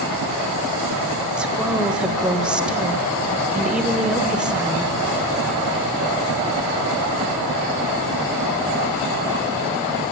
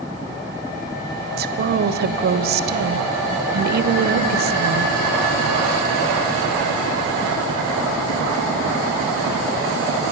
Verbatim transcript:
Its walls have grown still, and even without the sound,